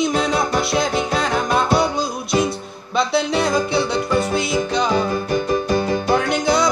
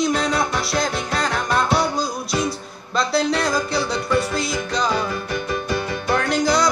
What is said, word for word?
Dreaming of my Chevy and my old blue jeans, but they'll never kill the trace we got.